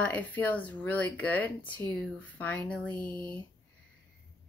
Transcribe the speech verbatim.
Uh, it feels really good to finally